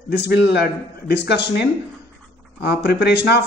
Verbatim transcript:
This will uh, discussion in uh, preparation of